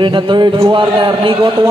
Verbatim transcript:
In the third quarter, Nico